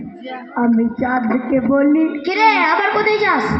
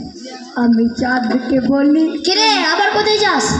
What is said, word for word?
আমি চাঁদকে বলি, কিরে আবার কোথায় যাস?